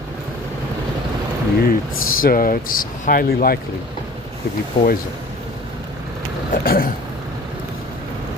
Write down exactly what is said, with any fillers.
it's, uh, it's highly likely to be poison.